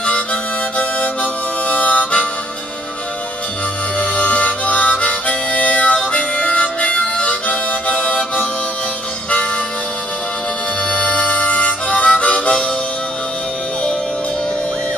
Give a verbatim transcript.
(no speech)